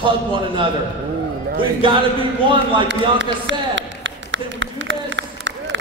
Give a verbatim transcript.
Hug one another. Ooh, nice. We've got to be one, like Bianca said. Can we do this?